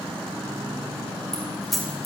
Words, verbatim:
(no speech)